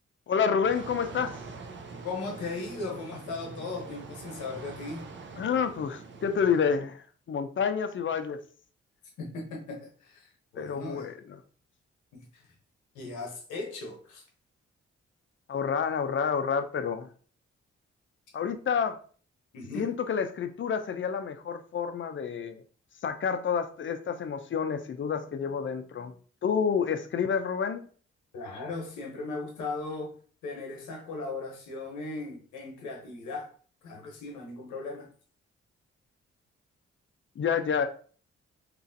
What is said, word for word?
Hola Rubén, ¿cómo estás? ¿Cómo te ha ido? ¿Cómo ha estado todo? Tiempo sin saber de ti. Ah, pues, ¿qué te diré? Montañas y valles, pero Bueno, bueno. ¿qué has hecho? Ahorrar, ahorrar, ahorrar, pero ahorita Ujú. siento que la escritura sería la mejor forma de sacar todas estas emociones y dudas que llevo dentro. ¿Tú escribes, Rubén? Claro, siempre me ha gustado tener esa colaboración en, en creatividad. Claro que sí, no hay ningún problema. Ya, ya.